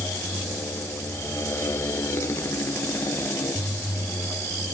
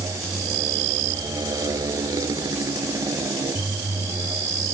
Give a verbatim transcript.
(no speech)